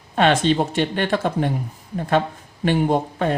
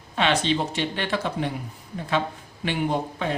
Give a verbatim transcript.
อ่าสี่บวกเจ็ดได้เท่ากับหนึ่งนะครับหนึ่งบวกแปด